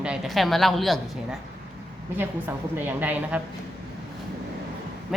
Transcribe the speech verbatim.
ใดแต่แค่มาเล่าเรื่องเฉยๆนะไม่ใช่ครูสังคมแต่อย่างใดนะครับ